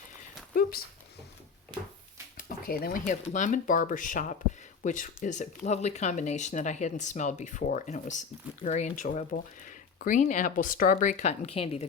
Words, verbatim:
Oops. Okay, then we have Lemon Barbershop, which is a lovely combination that I hadn't smelled before, and it was very enjoyable. Green apple, strawberry cotton candy. The